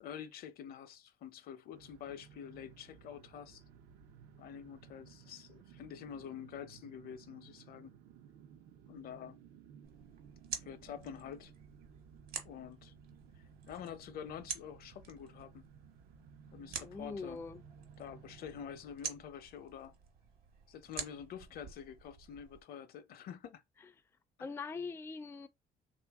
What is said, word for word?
Early Check-in hast, von zwölf Uhr zum Beispiel, Late Checkout hast. Bei einigen Hotels, das finde ich immer so am geilsten gewesen, muss ich sagen. Und da jetzt hat man halt. Und ja, man hat sogar neunzig Euro Shoppingguthaben bei Mister Porter. Uh. Da bestelle ich mir meistens irgendwie Unterwäsche oder jetzt habe ich mir so eine Duftkerze gekauft, so eine überteuerte. Oh nein!